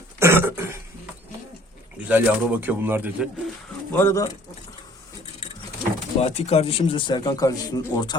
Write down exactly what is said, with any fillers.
Güzel yavru bakıyor bunlar dedi. Bu arada Fatih kardeşimizle Serkan kardeşimizin ortak